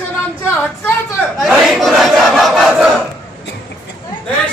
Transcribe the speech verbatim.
आमच्या हक्काचं नाही कुणाच्या बापाचं. देश